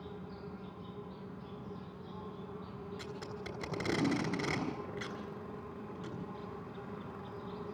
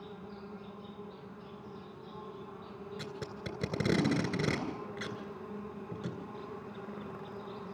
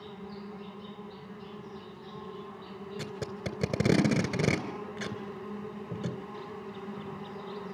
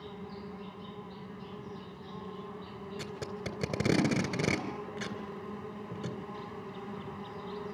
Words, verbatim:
(no speech)